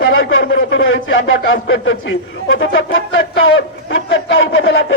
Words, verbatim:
তারাই কর্মরত রয়েছি, আমরা কাজ করতেছি। অথচ প্রত্যেকটা প্রত্যেকটা উপজেলাতে